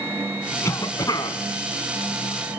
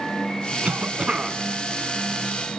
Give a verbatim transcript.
(no speech)